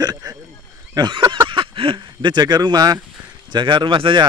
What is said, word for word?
Dia jaga rumah, jaga rumah saja.